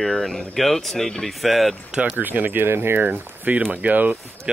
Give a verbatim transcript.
here, and the goats need to be fed. Tucker's gonna get in here and feed them a goat.